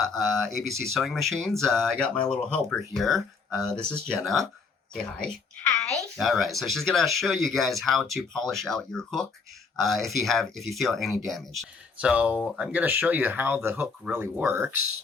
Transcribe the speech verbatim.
uh, A B C sewing machines. Uh, I got my little helper here. Uh, this is Jenna. Say hi. Hi. All right, so she's gonna show you guys how to polish out your hook uh, if you have, if you feel any damage. So I'm gonna show you how the hook really works.